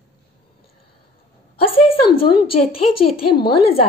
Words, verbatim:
असे समजून जेथे जेथे मन जाते